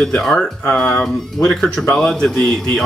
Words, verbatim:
Did the art. Um, Whitaker Trabella did the the